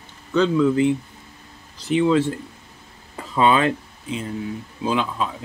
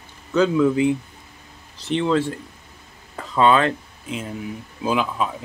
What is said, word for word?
Good movie. She was hot and, well, not hot.